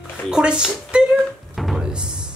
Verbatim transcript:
これ知ってる？これです。